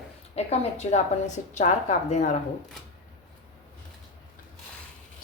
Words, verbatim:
एका मिरचीला आपण असे चार काप देणार आहोत.